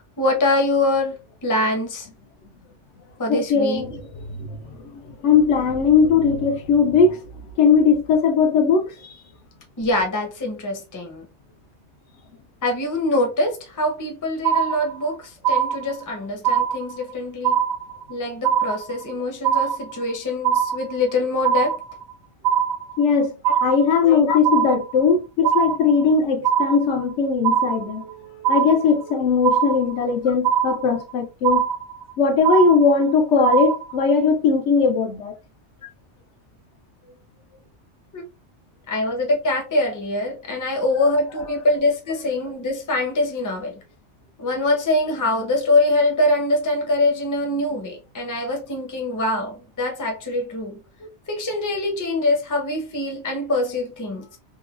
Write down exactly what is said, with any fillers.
What are your plans for this week? Okay, I'm planning to read a few books. Can we discuss about the books? Yeah, that's interesting. Have you noticed how people read a lot books tend to just understand things differently? Like the process emotions or situations with little more depth? Yes, I have noticed that too. It's like reading expands something inside them. I guess it's emotional intelligence or perspective. Whatever you want to call it, why are you thinking about that? Hmm. I was at a cafe earlier and I overheard two people discussing this fantasy novel. One was saying how the story helped her understand courage in a new way, and I was thinking, wow, that's actually true. Fiction really changes how we feel and perceive things.